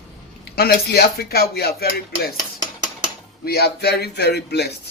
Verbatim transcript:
Honestly, Africa, we are very blessed. We are very, very blessed.